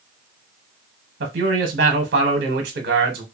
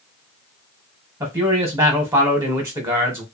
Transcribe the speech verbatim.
A furious battle followed in which the guards